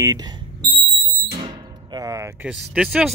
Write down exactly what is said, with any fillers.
Uh, cause this doesn't